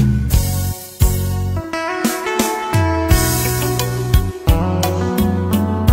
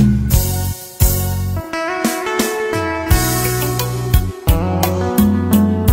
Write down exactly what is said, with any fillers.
(no speech)